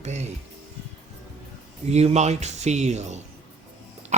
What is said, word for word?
be. You might feel